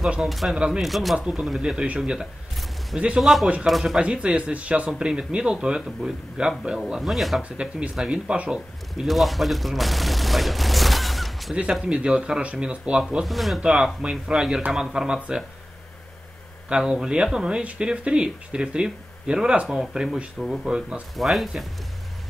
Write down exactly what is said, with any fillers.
Потому что он постоянно разменит, то на мосту, то на медле, то еще где-то. Здесь у Лапа очень хорошая позиция. Если сейчас он примет мидл, то это будет Габелла. Но нет, там, кстати, оптимист на вин пошел. Или Лапа пойдет пожимать, если пойдет. Но здесь оптимист делает хороший минус по лакосту на ментах. Мейнфрагер, команда формация канул в лету. Ну и четыре в три. четыре в три. Первый раз, по-моему, в преимущество выходит у нас Quality.